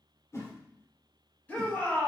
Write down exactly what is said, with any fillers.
(no speech)